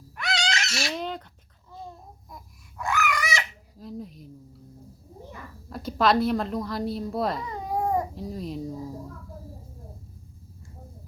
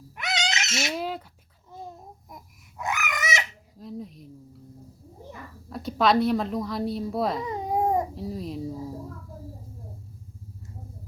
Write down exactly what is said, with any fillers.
Hey kape ka. Ano henu? Aki pa ni malunghang ni boy. Ano henu?